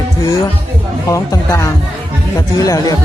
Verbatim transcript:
ถือของต่างๆกะถือแล้วเรียบ